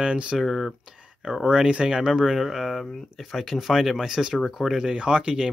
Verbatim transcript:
or or anything. I remember, um, if I can find it, my sister recorded a hockey game